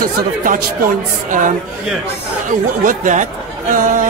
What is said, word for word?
sort of touch points um, yes. with that. Uh,